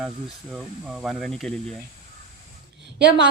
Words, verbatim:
आजूस वानरांनी केलेली आहे. या